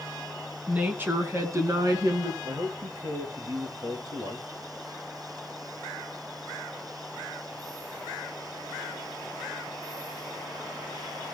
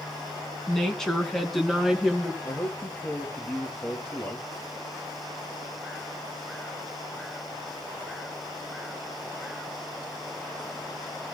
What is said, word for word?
Nature had denied him the remote control to be recalled to life.